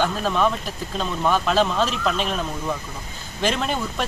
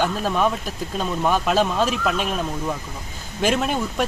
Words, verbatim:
அந்தந்த மாவட்டத்துக்கு நம்ம ஒரு மா பல மாதிரி பண்ணைகளை நம்ம உருவாக்கணும். வெறுமனே உற்பத்தி